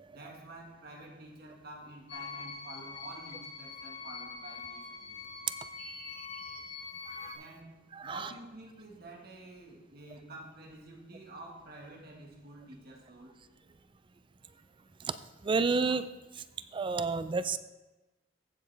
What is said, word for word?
That's why private teacher come in time and follow all the instructions followed by the subject. And what you think is that a, a comparability of private and school teachers role? Well, uh, that's